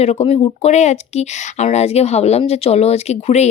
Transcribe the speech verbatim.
এরকমই হুট করে আজকে আমরা আজকে ভাবলাম যে চলো আজকে ঘুরেই